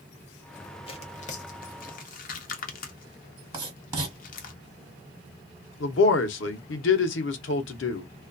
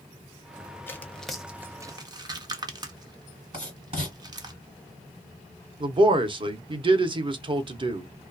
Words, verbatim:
Laboriously, he did as he was told to do.